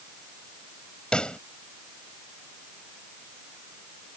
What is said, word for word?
(no speech)